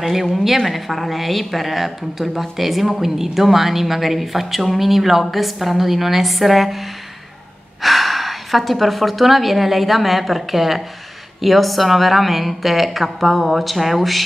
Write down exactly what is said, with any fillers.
Le unghie me le farà lei per appunto il battesimo, quindi domani magari vi faccio un mini vlog sperando di non essere... Infatti per fortuna viene lei da me perché io sono veramente K O, cioè uscire